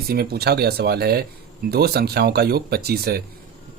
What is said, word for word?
इसी में पूछा गया सवाल है दो संख्याओं का योग पच्चीस है।